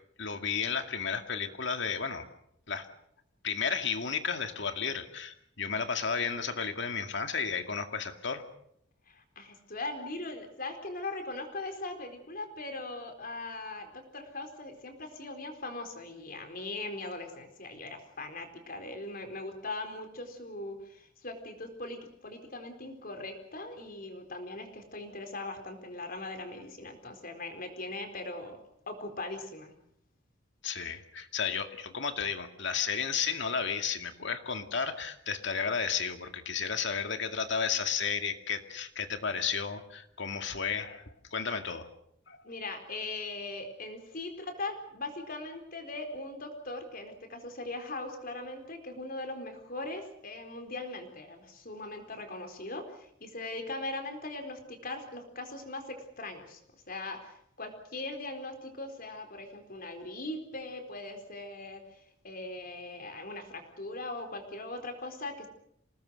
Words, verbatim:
lo vi en las primeras películas de, bueno, las primeras y únicas de Stuart Little. Yo me la pasaba viendo esa película en mi infancia y de ahí conozco a ese actor. A Stuart Little, sabes que no lo reconozco de esa película, pero uh, Doctor House siempre ha sido bien famoso y a mí en mi adolescencia yo era fanática de él, me, me gustaba mucho su, su actitud políticamente incorrecta y también es que estoy interesada bastante en la rama de la medicina, entonces me, me tiene pero ocupadísima. Sí, o sea, yo, yo como te digo, la serie en sí no la vi. Si me puedes contar, te estaría agradecido porque quisiera saber de qué trataba esa serie, qué, qué te pareció, cómo fue. Cuéntame todo. Mira, eh, en sí trata básicamente de un doctor, que en este caso sería House claramente, que es uno de los mejores eh, mundialmente, sumamente reconocido, y se dedica meramente a diagnosticar los casos más extraños. O sea, cualquier diagnóstico, sea por ejemplo una gripe, puede ser eh, una fractura o cualquier otra cosa que